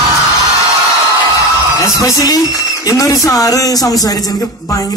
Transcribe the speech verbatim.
especially ഇന്നൊരു sir സംസാരിച്ച് എനിക്ക് ഭയങ്കര